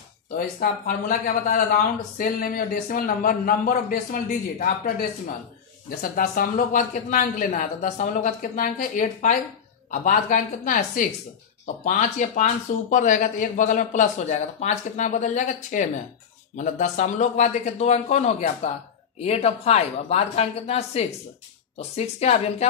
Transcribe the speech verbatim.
तो इसका फार्मूला क्या बताया, राउंड सेल नेम या decimal number, number of decimal digit after decimal. जैसे दशमलव के बाद कितना अंक लेना है, तो दशमलव के बाद कितना अंक है एट फाइव, अब बाद का अंक कितना है सिक्स, तो पाँच या पाँच से ऊपर रहेगा तो एक बगल में प्लस हो जाएगा, तो पाँच कितना बदल जाएगा छः में। मतलब दशमलव के बाद देखिए दो अंक कौन हो गया आपका एट और फाइव, और बाद का अंक कितना है सिक्स, तो सिक्स क्या अभी हम क्या